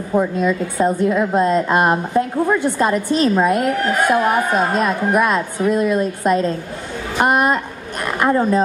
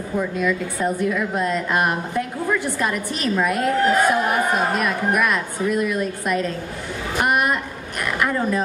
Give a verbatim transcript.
support New York Excelsior, but um, Vancouver just got a team, right? It's so awesome. Yeah, congrats. Really, really exciting. Uh, I don't know.